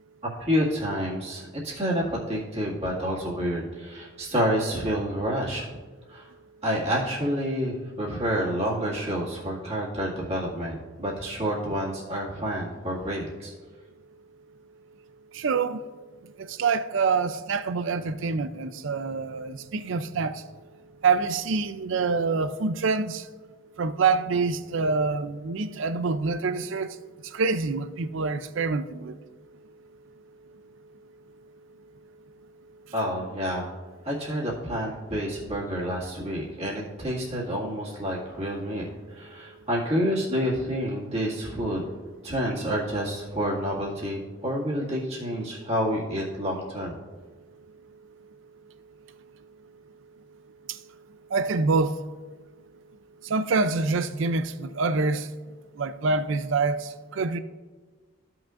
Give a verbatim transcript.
A few times. It's kind of addictive but also weird. Stories feel rushed. I actually prefer longer shows for character development, but the short ones are fun for breaks. True. It's like uh, snackable entertainment. And, uh, and speaking of snacks, have you seen the food trends from plant-based uh, meat to edible glitter desserts? It's crazy what people are experimenting with. Oh, yeah. I tried a plant based burger last week and it tasted almost like real meat. I'm curious, do you think these food trends are just for novelty or will they change how we eat long term? I think both. Some trends are just gimmicks, but others, like plant-based diets, could